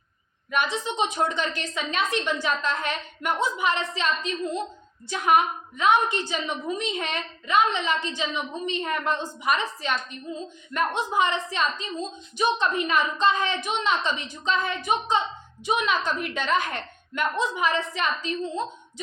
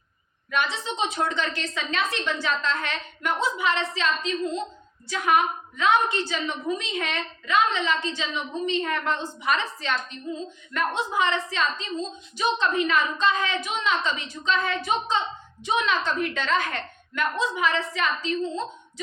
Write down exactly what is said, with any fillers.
राजस्व को छोड़ करके सन्यासी बन जाता है। मैं उस भारत से आती हूँ जहाँ राम की जन्मभूमि है, रामलला की जन्मभूमि है। मैं उस भारत से आती हूँ, मैं उस भारत से आती हूँ जो कभी ना रुका है, जो ना कभी झुका है, जो क, जो ना कभी डरा है। मैं उस भारत से आती हूँ